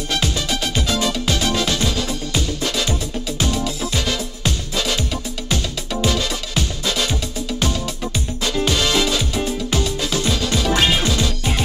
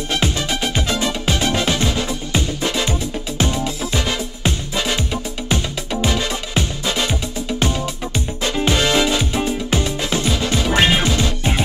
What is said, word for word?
(no speech)